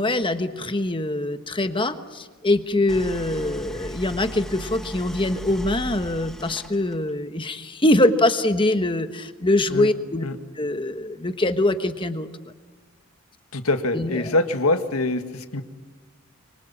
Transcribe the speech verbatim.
Noël a des prix euh, très bas et qu'il euh, y en a quelquefois qui en viennent aux mains euh, parce qu'ils euh, ne veulent pas céder le, le jouet mmh, ou le, mmh. le, le cadeau à quelqu'un d'autre. Tout à fait. Et Et ça, tu vois, c'est c'est ce qui